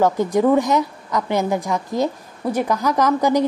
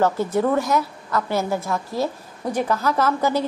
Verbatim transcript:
Blockage जरूर है, अपने अंदर झांकिए। मुझे कहाँ काम करने की